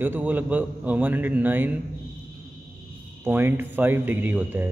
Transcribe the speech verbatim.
तो वो लगभग one hundred nine point five degree होता है।